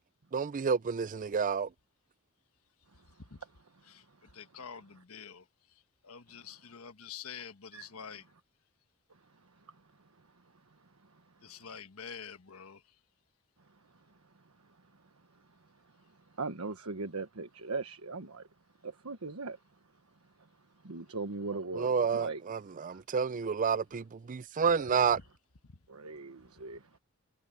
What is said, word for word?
Don't be helping this nigga out. But they called the bill. I'm just, you know, I'm just saying, but it's like, it's like, man, bro. I'll never forget that picture. That shit. I'm like, the fuck is that? Dude told me what it was. No, I, like, I'm, I'm telling you, a lot of people be front knock. Crazy.